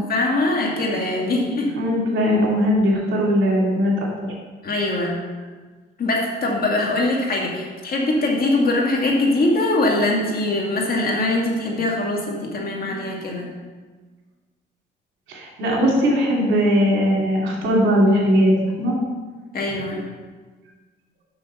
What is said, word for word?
فاهمة كده يعني. ممكن تلاقي الأمهات بيختاروا ال- البنات أكتر. ايوه. بس طب هقول لك حاجه، بتحبي التجديد وتجربي حاجات جديده، ولا انتي مثلا الانواع اللي انتي بتحبيها خلاص انتي تمام عليها كده؟ لا بصي، بحب آه، اختار بقى بين الحاجات، فاهمة. ايوه.